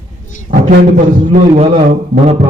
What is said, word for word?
అట్లాంటి పరిస్థితుల్లో ఇవాళ మన